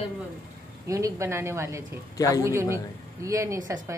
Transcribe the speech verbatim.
Unique बनाने वाले थे। क्या यूनिक? ये नहीं सस्पेंस